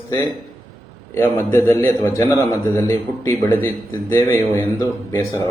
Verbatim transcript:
ಯ ಮಧ್ಯದಲ್ಲಿ ಅಥವಾ ಜನರ ಮಧ್ಯದಲ್ಲಿ ಹುಟ್ಟಿ ಬೆಳೆದಿದ್ದೇವೆಯೋ ಎಂದು ಬೇಸರ.